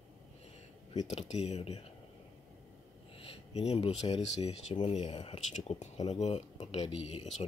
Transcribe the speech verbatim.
V tiga puluh ya udah. Ini yang Blue Series sih, cuman ya harus cukup karena gue pakai di Sony